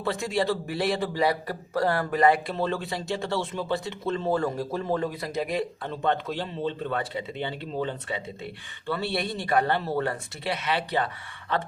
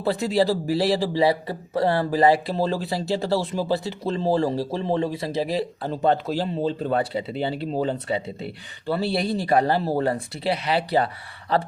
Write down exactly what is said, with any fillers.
उपस्थित या तो विलय या तो ब्लैक के ब्लैक के मोलों की संख्या तथा उसमें उपस्थित कुल मोल होंगे। कुल मोलों की संख्या के अनुपात को हम मोल प्रभाज कहते थे, यानी कि मोल अंश कहते थे। तो हमें यही निकालना है मोल अंश, ठीक है। है क्या, अब